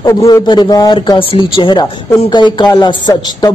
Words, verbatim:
अब रोए परिवार का असली चेहरा, उनका एक काला सच। तब